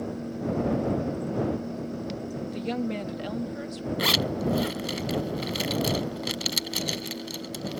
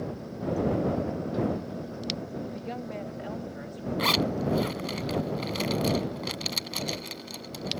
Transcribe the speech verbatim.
The young man at Elmhurst.